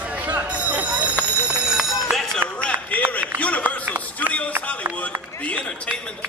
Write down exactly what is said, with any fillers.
That's a wrap here at Universal Studios Hollywood, the entertainment